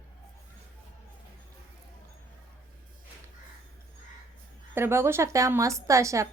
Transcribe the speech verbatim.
तर बघू शकता मस्त अशा